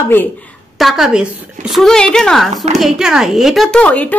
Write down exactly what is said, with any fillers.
তাকাবে শুধু এটা না শুধু এইটা না এটা তো এটা